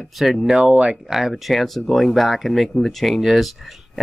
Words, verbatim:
said no, I, I have a chance of going back and making the changes.